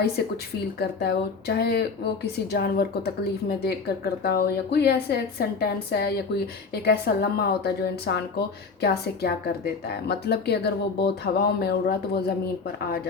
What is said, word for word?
से कुछ फील करता है, वो चाहे वो किसी जानवर को तकलीफ़ में देख कर करता हो, या कोई ऐसे एक सेंटेंस है या कोई एक ऐसा लम्हा होता है जो इंसान को क्या से क्या कर देता है। मतलब कि अगर वो बहुत हवाओं में उड़ रहा तो वो ज़मीन पर आ जाता है।